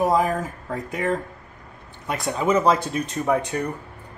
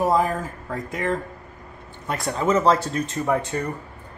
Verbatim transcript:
iron right there. Like I said, I would have liked to do two by two,